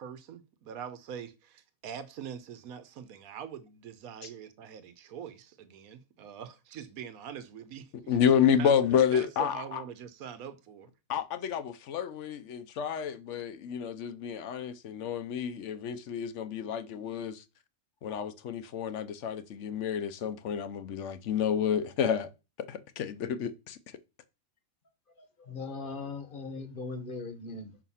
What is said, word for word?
person, but I would say abstinence is not something I would desire if I had a choice. Again, uh, just being honest with you, You and me not, both, brother. not something I, I want to just sign up for. I, I think I would flirt with it and try it, but you know, just being honest and knowing me, eventually it's gonna be like it was when I was twenty-four and I decided to get married. At some point, I'm gonna be like, you know what, I can't do this. No, I ain't going there again.